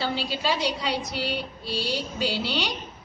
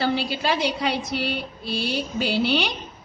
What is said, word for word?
તમને કેટલા દેખાય છે? એક, બે ને